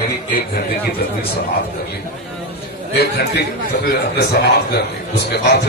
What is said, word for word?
एक घंटे की तकरीर समाप्त कर ली, एक घंटे की तकरीर हमने समाप्त कर ली। उसके बाद